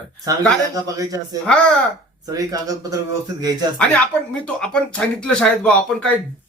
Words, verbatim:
हा सगळे कागदपत्र व्यवस्थित घ्यायचे असतात. आणि आपण मी तो आपण सांगितलं शाळेत बा आपण काय